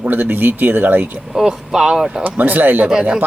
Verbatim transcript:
കൊണ്ടത് ഡിലീറ്റ് ചെയ്ത് കളയിക്കാം. മനസ്സിലായില്ലേ പറഞ്ഞ?